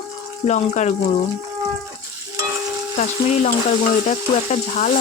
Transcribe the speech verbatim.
লঙ্কার গুঁড়ো, কাশ্মীরি লঙ্কার গুঁড়ো। এটা খুব একটা ঝাল